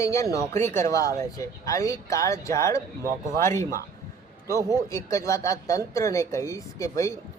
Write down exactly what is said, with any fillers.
અહીંયા નોકરી કરવા આવે છે આવી કાળઝાળ મોંઘવારીમાં, તો હું એક જ વાત આ તંત્રને કહીશ કે ભાઈ